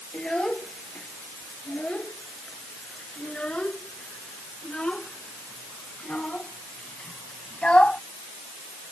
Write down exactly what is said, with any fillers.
No. No. No. No. No. No.